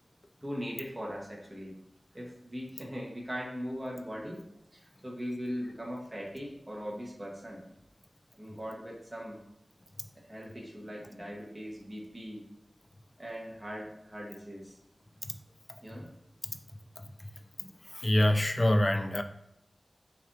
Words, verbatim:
too needed for us actually. If we can, we can't move our body, so we will become a fatty or obese person, and got with some health issue like diabetes, B P, and heart heart disease. You know. Yeah, sure. And uh,